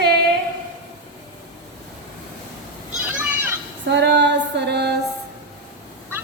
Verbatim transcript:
સરસ સરસ.